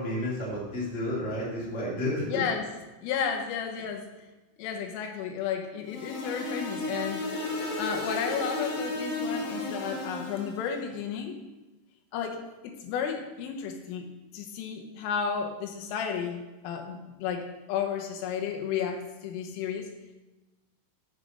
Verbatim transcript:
Demons are what this dude, right? This white dude. Yes, yes, yes, yes. Yes, exactly. Like, it, it is very famous. And uh, what I love about this one is that uh, from the very beginning, uh, like, it's very interesting to see how the society, uh, like our society, reacts to this series.